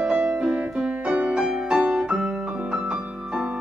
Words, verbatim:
(no speech)